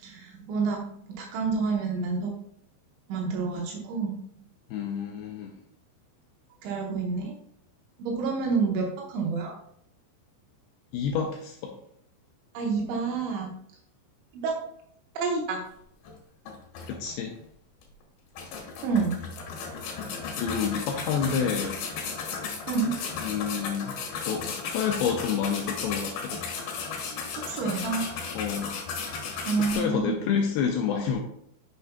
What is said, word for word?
워낙 뭐 닭강정 하면 만덕만 들어가지고 음. 그렇게 알고 있네. 너 그러면 몇 박 한 거야? 이 박 했어. 아, 이 박. 이 박 따이다. 그치. 응. 우리 이 박 하는데 응. 음, 뭐 숙소에서 좀 많이 줬던 것 같아. 숙소에서? 어. 음. 숙소에서 넷플릭스 좀 많이